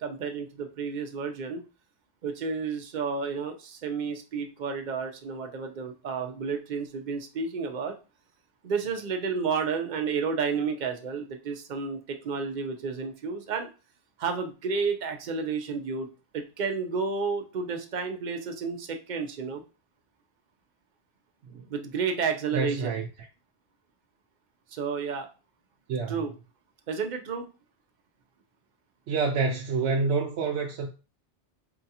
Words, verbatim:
comparing to the previous version, which is uh, you know semi-speed corridors, you know whatever the uh, bullet trains we've been speaking about. This is little modern and aerodynamic as well. That is some technology which is infused and have a great acceleration due. It can go to destined places in seconds, you know, with great That's acceleration. right. So yeah, Yeah. true. Isn't it true? Yeah, that's true. And don't forget